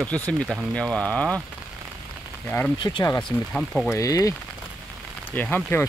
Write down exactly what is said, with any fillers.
없었습니다. 항매화. 예, 아름 수치와 같습니다. 한 폭의. 예, 한 폭의